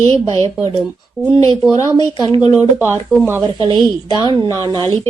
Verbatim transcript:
பயப்படும். உன்னை பொறாமை கண்களோடு பார்க்கும் அவர்களை தான் நான் அழிப்பேன்